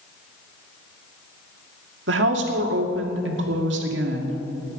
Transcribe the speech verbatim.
The house door opened and closed again.